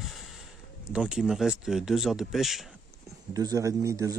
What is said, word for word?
Donc il me reste deux heures de pêche, deux heures et demie, deux heures.